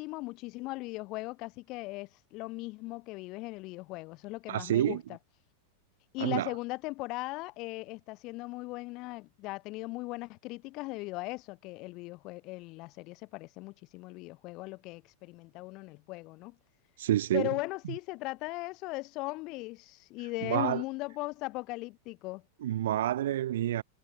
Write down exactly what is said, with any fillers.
muchísimo, muchísimo al videojuego, casi que es lo mismo que vives en el videojuego, eso es lo que más me Así, gusta. Y la anda. segunda temporada eh, está siendo muy buena, ya ha tenido muy buenas críticas debido a eso, que el videojuego, la serie se parece muchísimo al videojuego, a lo que experimenta uno en el juego, ¿no? Sí, Pero sí. bueno, sí, se trata de eso, de zombies y de un Ma- mundo post-apocalíptico. Madre mía.